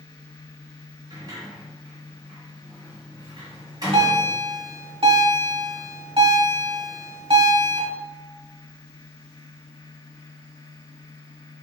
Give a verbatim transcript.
(no speech)